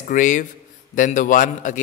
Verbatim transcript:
grave than the one against